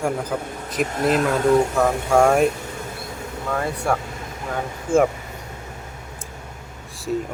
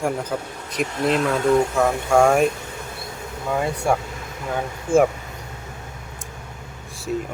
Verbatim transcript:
ท่านนะครับคลิปนี้มาดูพานท้ายไม้สักงานเคลือบสี